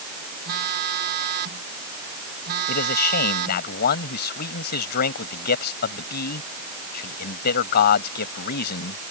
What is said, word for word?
It is a shame that one who sweetens his drink with the gifts of the bee should embitter God's gift reason